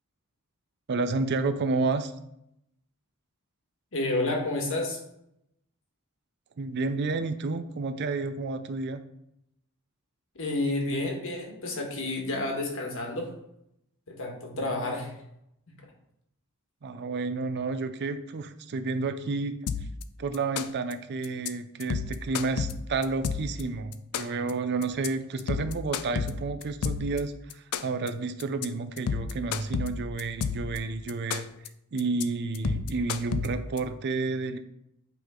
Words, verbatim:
Hola Santiago, ¿cómo vas? Eh, hola, ¿cómo estás? Bien, bien. ¿Y tú? ¿Cómo te ha ido? ¿Cómo va tu día? Eh, bien, bien, pues aquí ya descansando de tanto trabajar. Ah, bueno, no, yo que uf, estoy viendo aquí por la ventana que, que este clima está loquísimo. Yo veo, yo no sé, tú estás en Bogotá y supongo que estos días habrás visto lo mismo que yo, que no hace sino llover y llover y llover. Y, y vi un reporte del